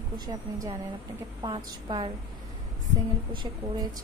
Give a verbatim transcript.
crochet আপনি জানেন আপনাকে পাঁচবার সিঙ্গেল ক্রোশে করেছে